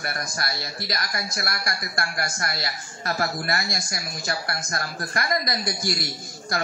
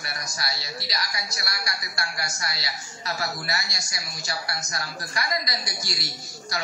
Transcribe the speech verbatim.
saudara saya, tidak akan celaka tetangga saya. Apa gunanya saya mengucapkan salam ke kanan dan ke kiri kalau